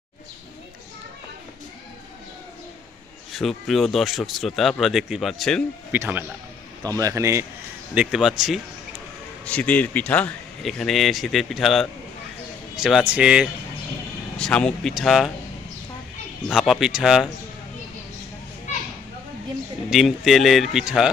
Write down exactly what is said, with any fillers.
সুপ্রিয় দর্শক শ্রোতা, আপনারা দেখতে পাচ্ছেন পিঠা মেলা। তো আমরা এখানে দেখতে পাচ্ছি শীতের পিঠা। এখানে শীতের পিঠা হিসেবে আছে শামুক পিঠা, ভাপা পিঠা, ডিম তেলের পিঠা,